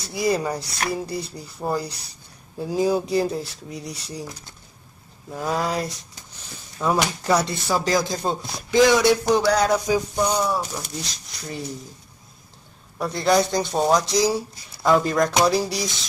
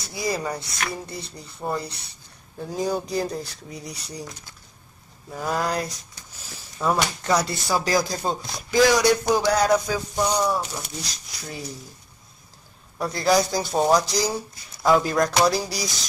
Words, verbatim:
game. I've seen this before. It's the new game that's releasing. Nice. Oh my god, this is so beautiful. Beautiful Battlefield four of this tree. Okay guys, thanks for watching. I'll be recording this